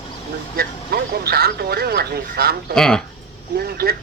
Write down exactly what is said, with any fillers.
หนึ่งเจ็ดน้องกลมสามตัวได้หมดนี่สามตัวหนึ่งเจ็ด